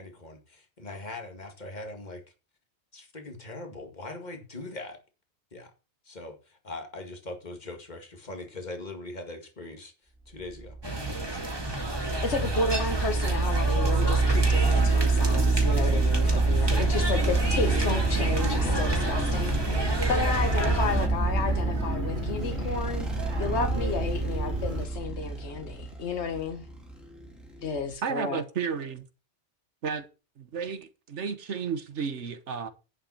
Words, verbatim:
candy corn, and I had it, and after I had it, I'm like, it's freaking terrible. Why do I do that? Yeah. So uh, I just thought those jokes were extra funny because I literally had that experience two days ago. It's like a borderline personality where we just keep doing it to ourselves. You know what I mean? It's just like the taste won't change. It's still disgusting. But I identify like I identify with candy corn. You love me, you hate me. I've been the same damn candy. You know what I mean? It is. I have a theory that they they changed the uh,